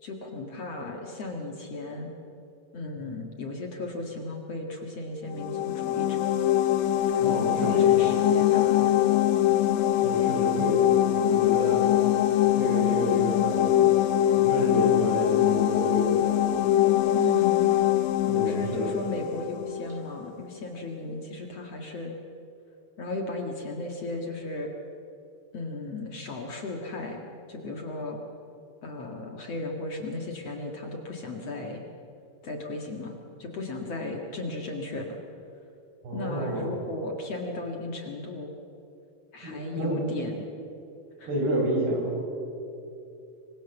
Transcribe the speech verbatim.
就恐怕像以前，嗯，有一些特殊情况会出现一些民族主义者，可能会造成世界大乱。然后又把以前那些就是嗯少数派，就比如说呃黑人或者什么那些权利，他都不想再再推行了，就不想再政治正确了。那如果偏离到一定程度，还有点那有点危险吗？